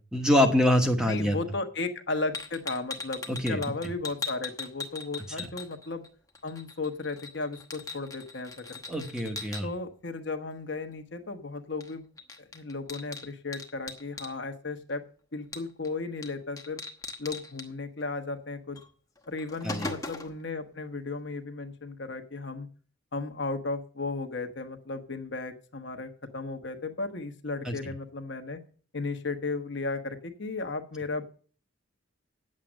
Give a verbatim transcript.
जो आपने वहाँ से उठा नहीं, लिया वो था। तो एक अलग से था मतलब उसके ओके, अलावा ओके, भी बहुत सारे थे। वो तो वो था अच्छा। जो मतलब हम सोच रहे थे कि अब इसको छोड़ देते हैं ऐसा करके। ओके, ओके, हाँ। तो फिर जब हम गए नीचे तो बहुत लोग भी अ, लोगों ने एप्रिशिएट करा कि हाँ, ऐसे स्टेप बिल्कुल कोई नहीं लेता, सिर्फ़ लोग घूमने के लिए आ जाते हैं कुछ। और इवन हाँ जी। मतलब उनने अपने वीडियो में ये भी मेंशन करा कि हम हम आउट ऑफ वो हो गए थे मतलब बिन बैग्स हमारे ख़त्म हो गए थे, पर इस हाँ लड़के ने जी। मतलब मैंने इनिशिएटिव लिया करके कि आप मेरा